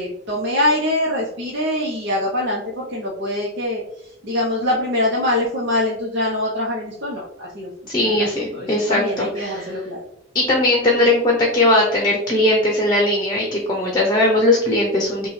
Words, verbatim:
Tome aire, respire y haga para adelante porque no puede que, digamos, la primera llamada le fue mal, entonces ya no va a trabajar en esto, no, así no. Sí, sí, exacto. Y también tener en cuenta que va a tener clientes en la línea y que como ya sabemos los clientes son